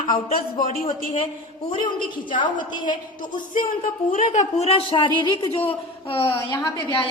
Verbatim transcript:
outer body होती है, पूरी उनकी खिंचाव होती है, तो उससे उनका पूरा का पूरा शारीरिक जो यहाँ पे व्यायाम